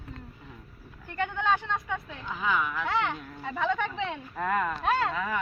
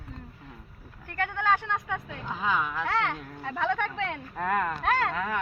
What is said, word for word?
ঠিক আছে, তাহলে আসুন আস্তে আস্তে। হ্যাঁ, ভালো থাকবেন। হ্যাঁ।